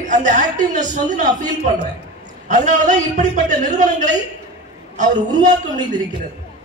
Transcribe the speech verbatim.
அந்த ஆக்டிவ்னஸ் வந்து நான் ஃபீல் பண்றேன். அதனாலதான் இப்படிப்பட்ட நிறுவனங்களை அவர் உருவாக்க முடிந்திருக்கிறது.